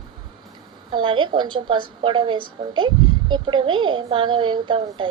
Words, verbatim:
అలాగే కొంచెం పసుపు కూడా వేసుకుంటే ఇప్పుడు ఇవి బాగా వేగుతూ ఉంటాయి.